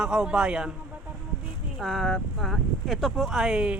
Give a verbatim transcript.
Mga kaubayan, at uh, ito po ay